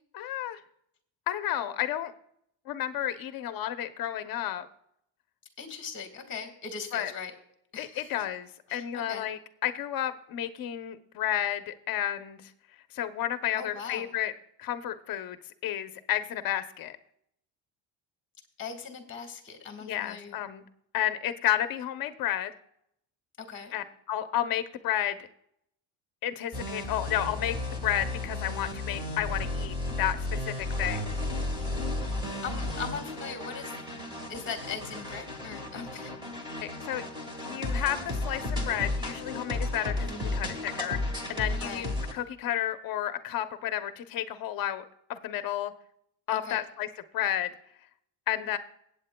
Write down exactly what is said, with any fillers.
Ah, I don't know. I don't remember eating a lot of it growing up, Interesting, okay. It just feels but right. it, it does. And uh, Okay. like I grew up making bread, and so one of my Oh, other wow. favorite comfort foods is eggs in a basket. Eggs in a basket, I'm Yes, unfamiliar. um, and it's gotta be homemade bread, Okay. and I'll I'll make the bread anticipate oh, no, I'll make the bread because I want to make I wanna eat that specific thing. I'm I'm unfamiliar. What is is that eggs in bread or okay. Okay, so you have the slice of bread, usually homemade is better because you can cut it thicker, and then you use Right. a cookie cutter or a cup or whatever to take a hole out of the middle of that Okay. slice of bread, and then